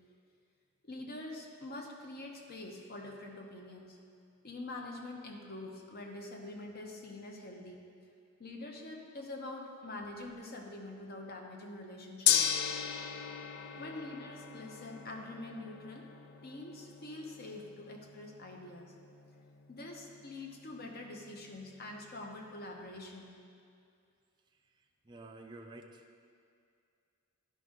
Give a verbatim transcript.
Leaders must create space for different opinions. Team management improves when disagreement is seen as healthy. Leadership is about managing disagreement without damaging relationships. When leaders listen and remain neutral, teams feel safe to express ideas. This leads to better decisions and stronger collaboration. Yeah, you're right.